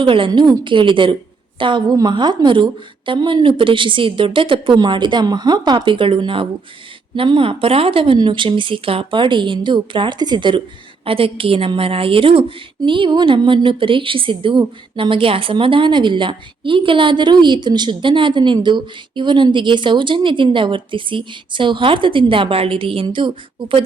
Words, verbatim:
ಗುರುಗಳನ್ನು ಕೇಳಿದರು. ತಾವು ಮಹಾತ್ಮರು, ತಮ್ಮನ್ನು ಪರೀಕ್ಷಿಸಿ ದೊಡ್ಡ ತಪ್ಪು ಮಾಡಿದ ಮಹಾಪಾಪಿಗಳು ನಾವು, ನಮ್ಮ ಅಪರಾಧವನ್ನು ಕ್ಷಮಿಸಿ ಕಾಪಾಡಿ ಎಂದು ಪ್ರಾರ್ಥಿಸಿದರು. ಅದಕ್ಕೆ ನಮ್ಮ ರಾಯರು, ನೀವು ನಮ್ಮನ್ನು ಪರೀಕ್ಷಿಸಿದ್ದು ನಮಗೆ ಅಸಮಾಧಾನವಿಲ್ಲ. ಈಗಲಾದರೂ ಈತನು ಶುದ್ಧನಾದನೆಂದು ಇವನೊಂದಿಗೆ ಸೌಜನ್ಯದಿಂದ ವರ್ತಿಸಿ ಸೌಹಾರ್ದದಿಂದ ಬಾಳಿರಿ ಎಂದು ಉಪದೇಶ